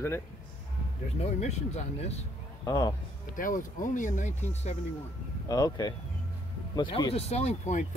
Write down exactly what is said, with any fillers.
Isn't it? There's no emissions on this. Oh. But that was only in nineteen seventy-one. Oh, okay. Must that be was a selling point.